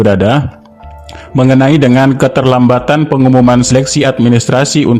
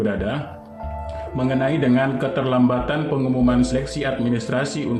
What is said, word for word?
Berada mengenai dengan keterlambatan pengumuman seleksi administrasi untuk